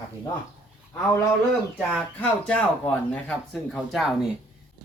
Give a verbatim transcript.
ครับพี่เนาะเอาเราเริ่มจากข้าวเจ้าก่อนนะครับซึ่งข้าวเจ้านี่